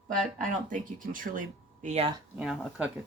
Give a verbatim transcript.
but I don't think you can truly be a, you know, a cook